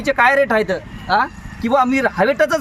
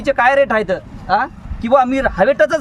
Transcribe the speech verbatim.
काय रेट आहेत हा किंवा मी हायवे टच